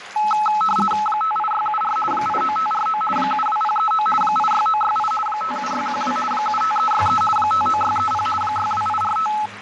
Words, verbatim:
(no speech)